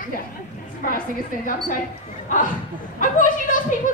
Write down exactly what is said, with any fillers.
Yeah, it's embarrassing, isn't it, Dante? Uh, unfortunately, lots of people